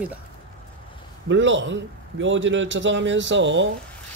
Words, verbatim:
물론 묘지를 조성하면서